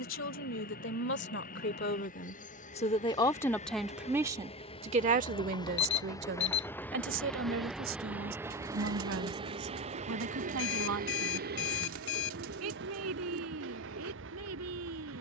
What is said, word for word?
The children knew that they must not creep over them, so that they often obtained permission to get out of the windows to each other, and to sit on their little stools among roses, where they could play delightfully with the sea. It may be, it may be,